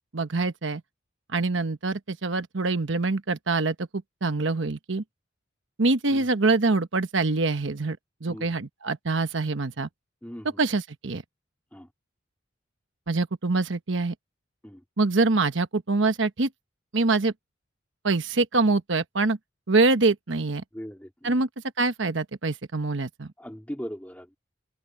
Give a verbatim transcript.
बघायचंय आणि नंतर त्याच्यावर थोडं इम्प्लिमेंट करता आलं तर खूप चांगलं होईल, की मी जे हे हं, सगळं धडपड चालली आहे, झड जो हं, काही हट अट्टहास आहे माझा, हं, तो हं. कशासाठी आहे? हां. माझ्या कुटुंबासाठी आहे. हं, मग जर माझ्या कुटुंबासाठीच मी माझे पैसे कमवतोय, पण वेळ देत नाहीये, वेळ देत तर नाही. मग त्याचा काय फायदा ते पैसे कमवल्याचा? अगदी बरोबर. अगदी.